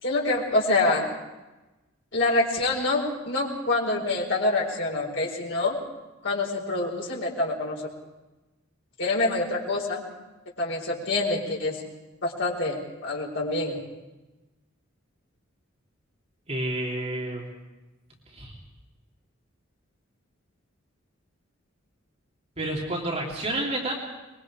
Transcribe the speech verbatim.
¿Qué es lo que, o sea, la reacción no, no cuando el metano reacciona, ¿ok? Sino cuando se produce metano con nosotros. Créeme, hay otra cosa que también se obtiene, que es bastante malo también. Eh, pero es cuando reacciona el metano.